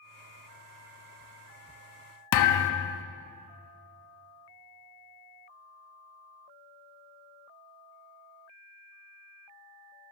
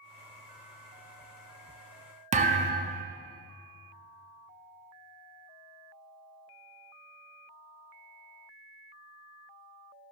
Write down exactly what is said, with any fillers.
(no speech)